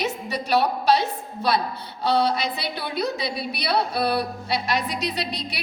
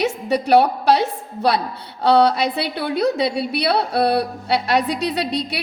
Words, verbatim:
the clock pulse one. Uh, as I told you, there will be a, uh, as it is a decade